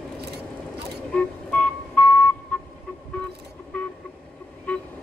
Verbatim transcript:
(no speech)